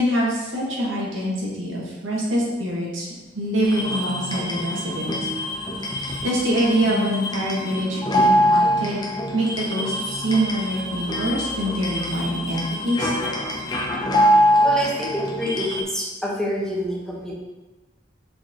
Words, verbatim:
We have such a high density of restless spirits living alongside the residents. Does the idea of an entire village being haunted make the ghosts seem more like neighbors than terrifying entities? Well, I think it creates a very unique opinion